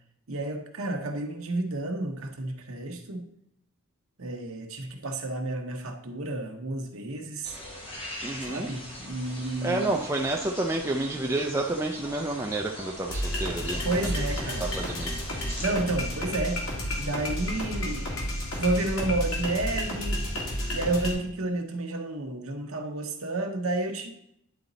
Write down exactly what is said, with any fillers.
E aí eu, cara, acabei me endividando no cartão de crédito. É, tive que parcelar minha, minha fatura algumas vezes, Uhum. sabe? É, não, E foi nessa também que eu me endividei exatamente da mesma maneira quando eu tava solteiro ali, pois é, na cara. pandemia. Não, então, pois é. Daí voltei no meu bola de neve, e aí eu vendo que aquilo ali eu também já não, já não tava gostando, daí eu te